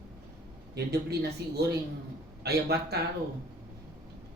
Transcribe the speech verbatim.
Dia, dia beli nasi goreng ayam bakar tu.